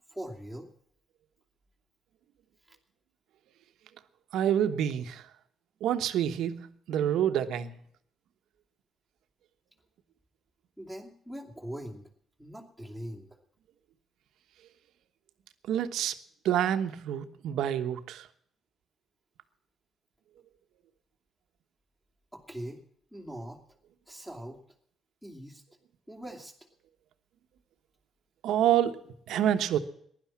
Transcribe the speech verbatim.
For real? I will be once we hit the road again. Then we're going, not delaying. Let's plan route by route. Okay, north, south, east, west. All eventual